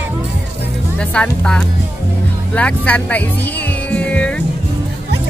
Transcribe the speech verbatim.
The Santa. Black Santa is here.